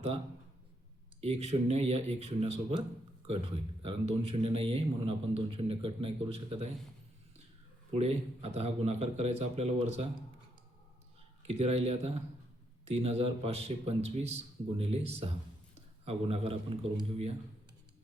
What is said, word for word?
आता एक शून्य या एक शून्यासोबत कट होईल, कारण दोन शून्य नाही आहे म्हणून आपण दोन शून्य कट नाही करू शकत आहे. पुढे आता हा गुणाकार करायचा आपल्याला वरचा. किती राहिले आता? तीन हजार पाचशे पंचवीस गुणिले सहा. हा गुणाकार आपण करून घेऊया.